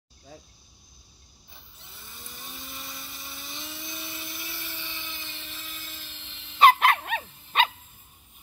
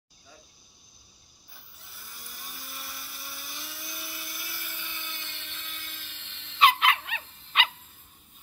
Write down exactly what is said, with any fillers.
(no speech)